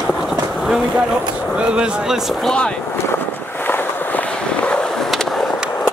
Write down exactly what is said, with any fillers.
Then we got. Oh, let's let's fly.